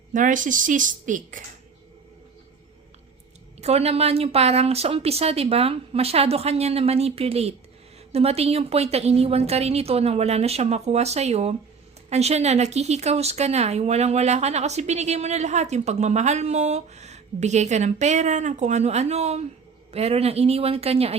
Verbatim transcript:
narcissistic. Ikaw naman yung parang sa umpisa, diba? Masyado kanya na manipulate. Dumating yung point na iniwan ka rin ito nang wala na siya makuha sa'yo. Ansya na, nakihikahos ka na, yung walang-wala ka na kasi binigay mo na lahat. Yung pagmamahal mo, bigay ka ng pera, ng kung ano-ano. Pero nang iniwan ka niya,